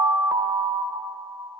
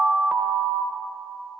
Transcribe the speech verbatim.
(no speech)